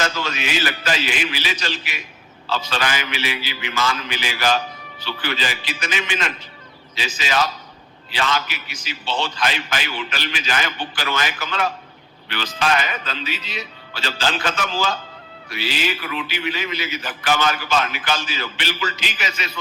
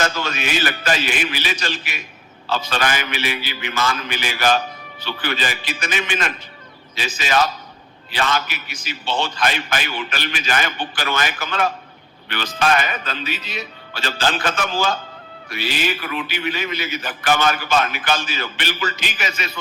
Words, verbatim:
तो बस यही लगता है यही मिले चल के, अप्सराएं मिलेंगी, विमान मिलेगा, सुखी हो जाए। कितने मिनट, जैसे आप यहाँ के किसी बहुत हाई फाई होटल में जाएं, बुक करवाएं कमरा, व्यवस्था है, धन दीजिए, और जब धन खत्म हुआ तो एक रोटी भी नहीं मिलेगी, धक्का मार के बाहर निकाल दीजिए। बिल्कुल ठीक ऐसे